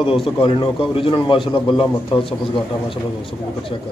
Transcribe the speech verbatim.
दोस्तों कालीनों का ओरिजिनल माशाल्लाह बल्ला मत्था सब्ज़ घाटा माशाल्लाह दोस्तों कबूतर चेक